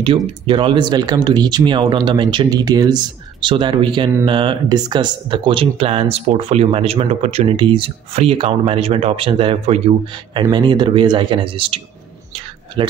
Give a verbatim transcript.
YouTube. You're always welcome to reach me out on the mentioned details so that we can uh, discuss the coaching plans, portfolio management opportunities, free account management options there for you, and many other ways I can assist you. Let's